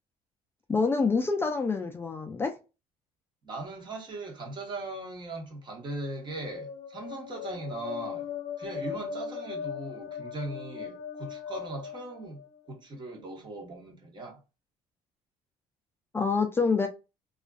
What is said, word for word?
너는 무슨 짜장면을 좋아하는데? 나는 사실 간짜장이랑 좀 반대되게 삼선짜장이나 그냥 일반 짜장에도 굉장히 고춧가루나 청양고추를 넣어서 먹는 편이야. 아, 좀 맵,